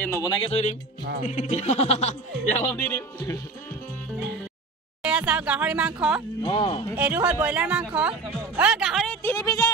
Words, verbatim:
নবনাকে থৈ দিম গাহৰি মাংস এইটো হ'ল ব্ৰইলাৰ মাংস গাহৰি তিনি পিজে